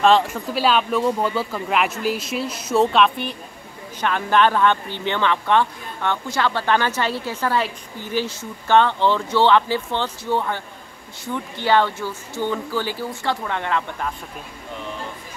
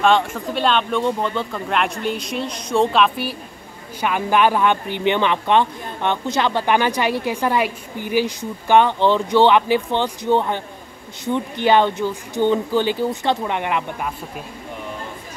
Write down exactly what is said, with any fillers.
uh, सबसे पहले आप लोगों को बहुत बहुत कंग्रेचुलेशन। शो काफ़ी शानदार रहा, प्रीमियम आपका। uh, कुछ आप बताना चाहेंगे कैसा रहा एक्सपीरियंस शूट का, और जो आपने फर्स्ट जो शूट किया जो जो उनको लेके उसका थोड़ा अगर आप बता सकें।